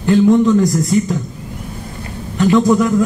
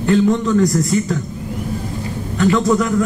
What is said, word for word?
El mundo necesita, al no poder dar